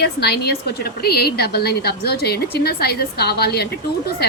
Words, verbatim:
Years nine ఇయర్స్కి వచ్చేటప్పటికి eight double nine ఇది అబ్జర్వ్ చేయండి. చిన్న సైజెస్ కావాలి అంటే టూ టు సెవెన్